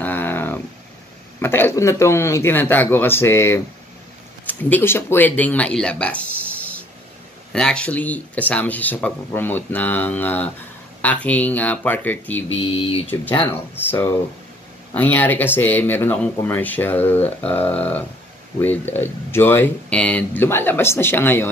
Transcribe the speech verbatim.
uh, matagal ko na itong itinatago kasi hindi ko siya pwedeng mailabas. And actually, kasama siya sa pagpapromote ng uh, aking uh, Parker T V YouTube channel. So, ang nangyari kasi, meron akong commercial uh, with uh, Joy and lumalabas na siya ngayon.